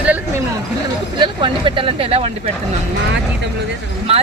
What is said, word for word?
పిల్లలకు మేము పిల్లలకు పిల్లలకు వండి పెట్టాలంటే ఎలా వండి పెడుతున్నాము? మా జీతంలో